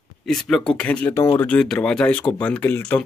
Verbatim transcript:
इस प्लग को खींच लेता हूँ और जो ये दरवाजा है इसको बंद कर लेता हूँ।